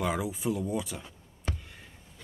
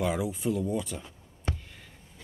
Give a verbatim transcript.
barrel full of water.